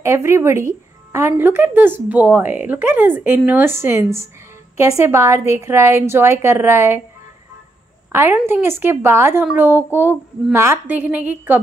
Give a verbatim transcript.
everybody. And look at this boy. Look at his innocence. कैसे बाहर देख रहा है, enjoy कर रहा है. I don't think इसके बाद हम लोगों को मैप देखने की कभी